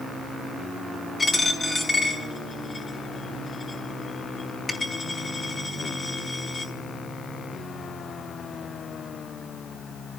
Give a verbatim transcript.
(no speech)